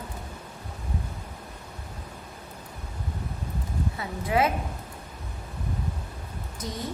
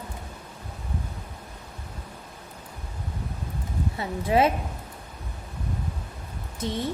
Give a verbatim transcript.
hundred T